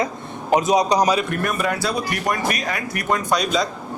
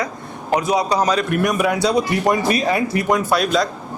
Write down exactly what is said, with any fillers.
और जो आपका हमारे प्रीमियम ब्रांड्स है वो three point three and three point five lakh